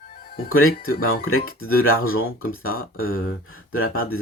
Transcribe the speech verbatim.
On collecte, bah, on collecte de l'argent comme ça, heu, de la part des